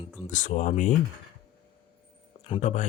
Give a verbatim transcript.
ఉంటుంది స్వామి. ఉంటా బాయ్.